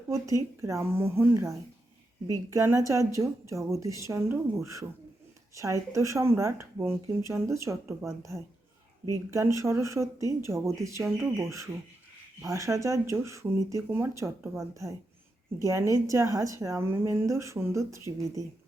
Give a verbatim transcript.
পথিক রামমোহন রায়, বিজ্ঞানাচার্য জগদীশচন্দ্র বসু, সাহিত্য সম্রাট বঙ্কিমচন্দ্র চট্টোপাধ্যায়, বিজ্ঞান সরস্বতী জগদীশচন্দ্র বসু, ভাষাচার্য সুনীতি কুমার চট্টোপাধ্যায়, জ্ঞানের জাহাজ রামেন্দ্র সুন্দর ত্রিবেদী।